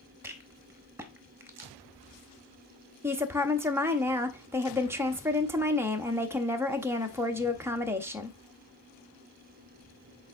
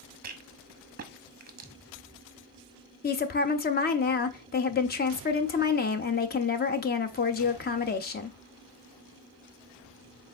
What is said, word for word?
These apartments are mine now. They have been transferred into my name, and they can never again afford you accommodation.